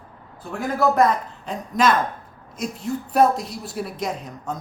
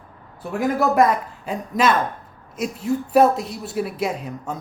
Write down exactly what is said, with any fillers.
So we're going to go back. And now, if you felt that he was going to get him on